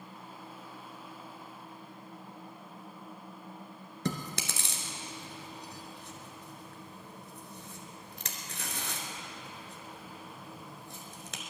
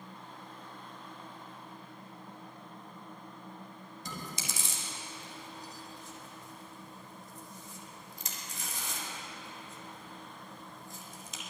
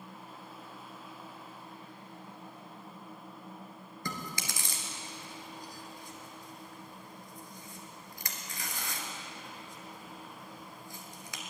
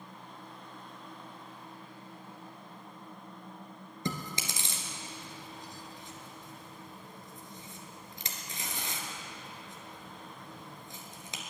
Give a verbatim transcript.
(no speech)